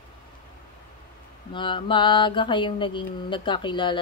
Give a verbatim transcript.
Ma maaga kayong naging nagkakilala